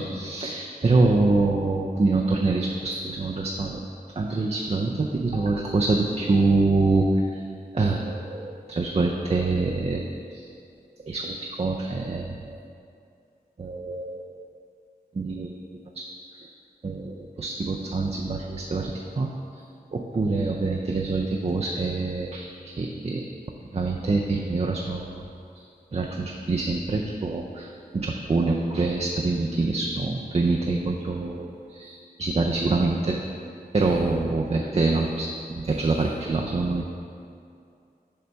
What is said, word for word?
Però quindi non tornerei su questo che sono già stato. Andrei sicuramente a vedere qualcosa di più, eh, tra virgolette, esotico, cioè, eh, quindi eh, posti tipo Zanzibar, queste parti qua, oppure ovviamente le solite cose che ovviamente per me ora sono raggiungibili sempre, tipo Giappone oppure Stati Uniti, che sono due mite che voglio visitare sicuramente, però ovviamente è un viaggio da fare più là secondo me.